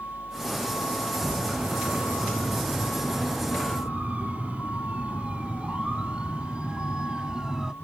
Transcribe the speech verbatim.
(no speech)